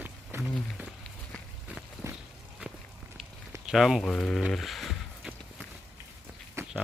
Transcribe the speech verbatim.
Jamgur.